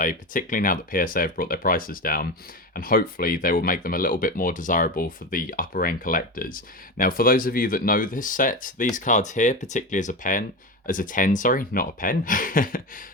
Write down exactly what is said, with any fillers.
particularly now that P S A have brought their prices down, and hopefully they will make them a little bit more desirable for the upper end collectors. Now, for those of you that know this set, these cards here, particularly as a pen, as a ten, sorry, not a pen,